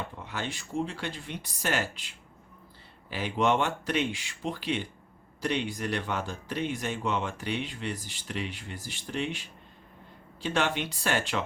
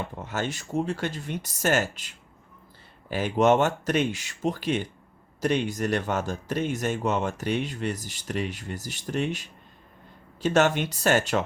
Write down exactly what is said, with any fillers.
Raiz cúbica de vinte e sete é igual a três. Por quê? três elevado a três é igual a três vezes três vezes três, que dá vinte e sete. Ó.